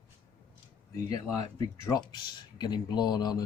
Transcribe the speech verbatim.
You get like big drops getting blown on